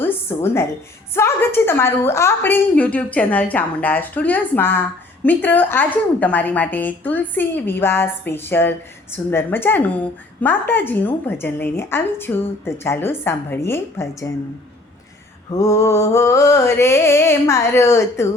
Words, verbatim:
સોનલ સ્વાગત છે તમારું આપણી યુટ્યુબ ચેનલ ચામુંડા સ્ટુડિયોઝમાં। મિત્રો, આજે હું તમારી માટે તુલસી વિવાહ સ્પેશિયલ સુંદર મજાનું માતાજીનું ભજન લઈને આવી છું। તો ચાલો સાંભળીએ ભજન। હો રે મારો તું